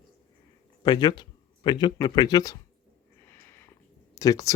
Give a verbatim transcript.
Пойдет? Пойдет? Не пойдет? Так, це